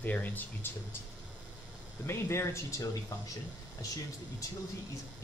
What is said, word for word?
variance utility. The main variance utility function assumes that utility is